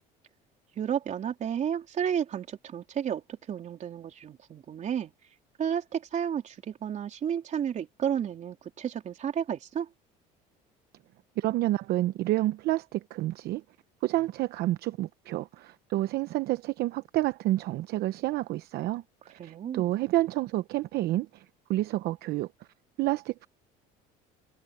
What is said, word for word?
유럽연합의 해양 쓰레기 감축 정책이 어떻게 운영되는 건지 좀 궁금해. 플라스틱 사용을 줄이거나 시민 참여를 이끌어내는 구체적인 사례가 있어? 유럽연합은 일회용 플라스틱 금지, 포장체 감축 목표, 또 생산자 책임 확대 같은 정책을 시행하고 있어요. 그래. 또 해변 청소 캠페인, 분리수거 교육, 플라스틱